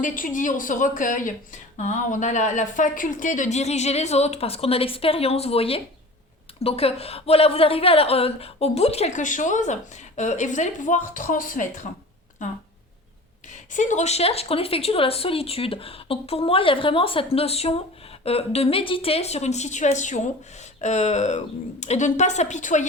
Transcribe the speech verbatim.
On étudie, on se recueille, hein, on a la, la faculté de diriger les autres parce qu'on a l'expérience, vous voyez. Donc euh, voilà, vous arrivez à la, euh, au bout de quelque chose euh, et vous allez pouvoir transmettre. Hein. C'est une recherche qu'on effectue dans la solitude. Donc pour moi, il y a vraiment cette notion euh, de méditer sur une situation euh, et de ne pas s'apitoyer